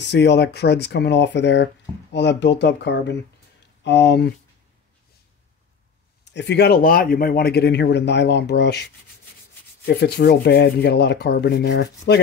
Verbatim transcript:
See all that crud's coming off of there, all that built up carbon. Um, if you got a lot, you might want to get in here with a nylon brush. If it's real bad and you got a lot of carbon in there. Like